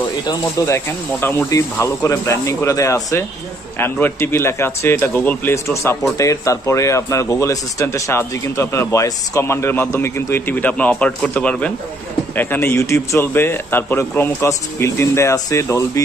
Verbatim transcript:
তো এটার মধ্যে দেখেন মোটামুটি ভালো করে ব্র্যান্ডিং করে দেয়া আছে, অ্যান্ড্রয়েড টিভি লেখা আছে, এটা গুগল প্লে স্টোর সাপোর্টেড। তারপরে আপনার গুগল অ্যাসিস্ট্যান্টের সাহায্যে কিন্তু আপনার ভয়েস কমান্ডের মাধ্যমে কিন্তু এই টিভিটা আপনার অপারেট করতে পারবেন। এখানে ইউটিউব চলবে, তারপরে ক্রোমকাস্ট বিল্ট ইন দেয়া আছে, ডলবি